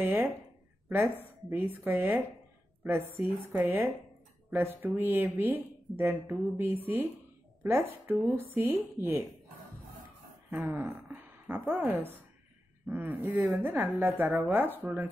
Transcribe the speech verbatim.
square plus b square plus c square plus two a b then two b c plus two c a. அப்போ இது வந்து நல்ல தரவா students